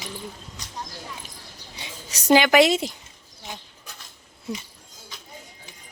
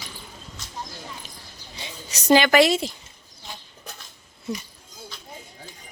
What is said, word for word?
Snap આવી હતી.